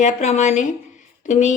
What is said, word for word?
याप्रमाणे तुम्ही